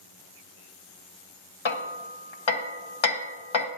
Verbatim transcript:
(no speech)